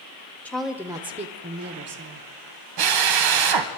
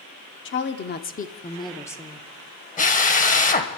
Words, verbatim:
Charlie did not speak for a minute or so.